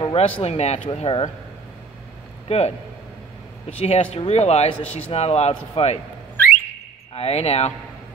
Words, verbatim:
a wrestling match with her, good. But she has to realize that she's not allowed to fight. Aye, now.